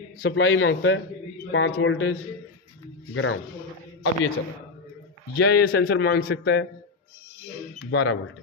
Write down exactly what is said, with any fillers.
Supply मांगता है पाँच वोल्टेज ग्राउंड। अब ये चलो, या ये सेंसर मांग सकता है बारह वोल्टेज।